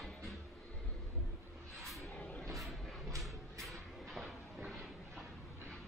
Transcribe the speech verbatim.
(no speech)